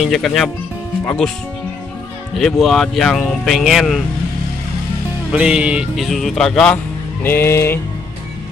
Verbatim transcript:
Jaketnya bagus. Jadi buat yang pengen beli Isuzu Traga, ini